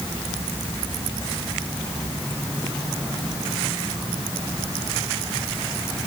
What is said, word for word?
(no speech)